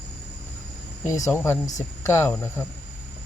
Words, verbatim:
ปีสองพันสิบเก้านะครับ